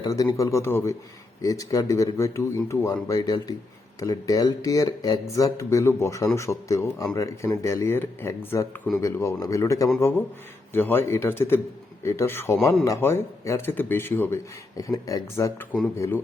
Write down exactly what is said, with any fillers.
এটার দিন ইকুয়াল কত হবে H car divided by two into one by del T. তাহলে ডেল টি এর এক্সাক্ট ভ্যালু বসানো সত্ত্বেও আমরা এখানে ডেল এর এক্সাক্ট কোনো ভ্যালু পাবো না। ভ্যালুটা কেমন পাবো যে হয় এটার চাইতে এটার সমান না হয় এর চাইতে বেশি হবে, এখানে এক্সাক্ট কোনো ভ্যালু